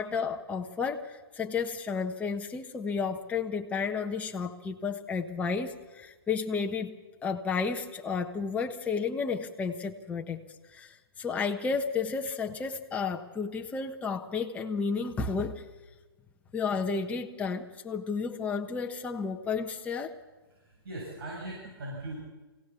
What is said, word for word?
not uh, offer such as transparency, so we often depend on the shopkeeper's advice, which may be uh, biased uh, towards selling an expensive products. So I guess this is such as a beautiful topic and meaningful. We already done. So do you want to add some more points there? Yes, I'd like to conclude